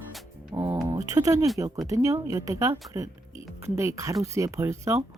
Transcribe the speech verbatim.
어, 초저녁이었거든요. 이때가. 그래, 근데 가로수에 벌써